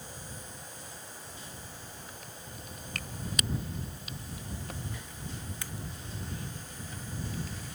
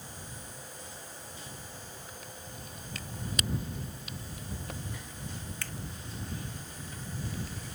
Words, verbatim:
(no speech)